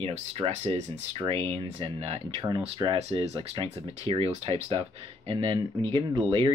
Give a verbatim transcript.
you know, stresses and strains and uh, internal stresses, like strengths of materials type stuff. And then when you get into the later